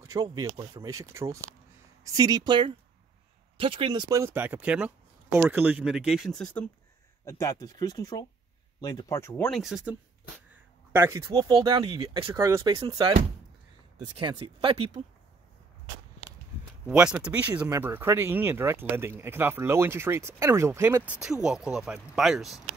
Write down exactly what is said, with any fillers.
Control, vehicle information controls, C D player, touchscreen display with backup camera, forward collision mitigation system, adaptive cruise control, lane departure warning system. Back seats will fold down to give you extra cargo space inside. This can seat five people. West Mitsubishi is a member of Credit Union Direct Lending and can offer low interest rates and reasonable payments to well-qualified buyers.